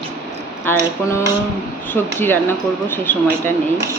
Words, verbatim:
আর কোনো সবজি রান্না করব সেই সময়টা নেই।